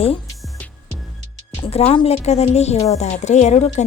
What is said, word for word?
gram ಲೆಕ್ಕದಲ್ಲಿ ಹೇಳೋದಾದರೆ ಎರಡು